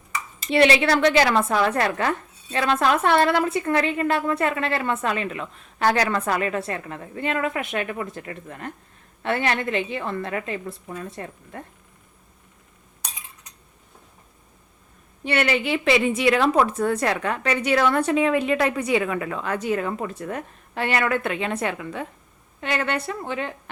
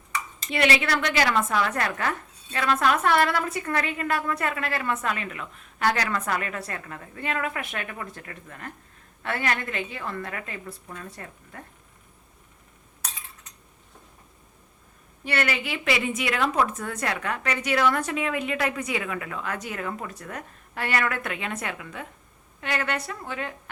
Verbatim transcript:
ഇതിലേക്ക് നമുക്ക് ഗരം മസാല ചേർക്കാം. ഗരം മസാല സാധാരണ നമ്മൾ ചിക്കൻ കറിയൊക്കെ ഉണ്ടാക്കുമ്പോൾ ചേർക്കണ ഗരം മസാല ഉണ്ടല്ലോ, ആ ഗരം മസാല കേട്ടോ ചേർക്കണത്. ഇത് ഞാനിവിടെ ഫ്രഷായിട്ട് പൊടിച്ചിട്ട് എടുത്തതാണ്. അത് ഞാനിതിലേക്ക് ഒന്നര ടേബിൾ സ്പൂണാണ് ചേർക്കുന്നത്. ഇതിലേക്ക് പെരിഞ്ജീരകം പൊടിച്ചത് ചേർക്കാം. പെരിഞ്ജീരകം എന്ന് വെച്ചിട്ടുണ്ടെങ്കിൽ വലിയ ടൈപ്പ് ജീരകം ഉണ്ടല്ലോ, ആ ജീരകം പൊടിച്ചത് അത് ഞാനിവിടെ ഇത്രയ്ക്കാണ് ചേർക്കുന്നത്. ഏകദേശം ഒരു